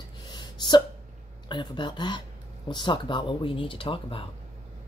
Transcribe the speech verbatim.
So, enough about that. Let's talk about what we need to talk about.